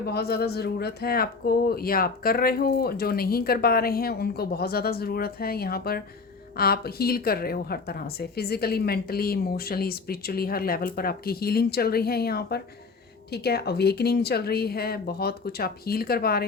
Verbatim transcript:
बहुत ज़्यादा ज़रूरत है आपको, या आप कर रहे हो, जो नहीं कर पा रहे हैं उनको बहुत ज़्यादा ज़रूरत है। यहाँ पर आप हील कर रहे हो हर तरह से, फिज़िकली, मेंटली, इमोशनली, स्पिरिचुअली, हर लेवल पर आपकी हीलिंग चल रही है यहाँ पर, ठीक है। अवेकनिंग चल रही है, बहुत कुछ आप हील कर पा रहे